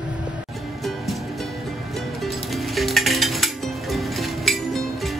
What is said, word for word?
(no speech)